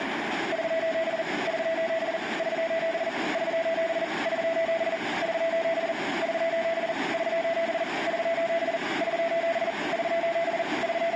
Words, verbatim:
(no speech)